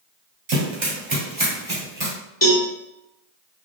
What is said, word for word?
(no speech)